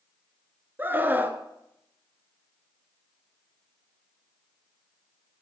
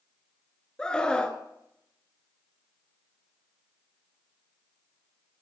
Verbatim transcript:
(no speech)